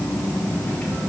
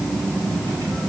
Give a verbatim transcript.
(no speech)